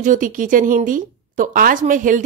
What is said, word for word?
ज्योति kitchen Hindi. तो आज मैं हेल्दी